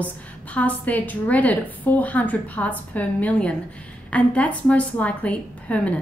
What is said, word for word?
past their dreaded four hundred parts per million, and that's most likely permanent.